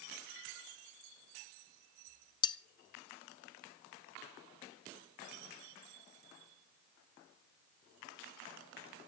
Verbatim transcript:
(no speech)